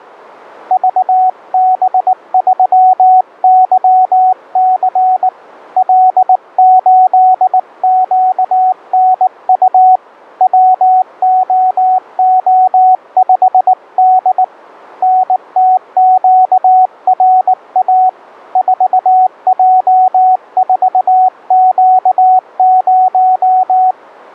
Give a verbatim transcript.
(no speech)